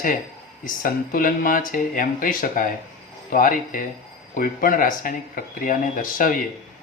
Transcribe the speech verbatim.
છે એ સંતુલનમાં છે એમ કહી શકાય. તો આ રીતે કોઈપણ રાસાયણિક પ્રક્રિયાને દર્શાવીએ